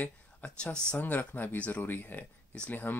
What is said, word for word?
अच्छा संग रखना भी ज़रूरी है, इसलिए हम